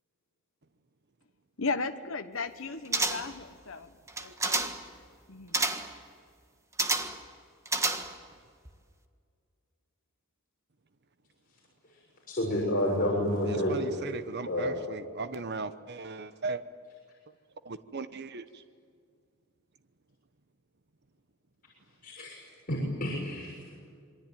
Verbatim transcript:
Yeah, that's good. That's using the rocket, so. It's funny you say that because I'm actually, I've been around over twenty years.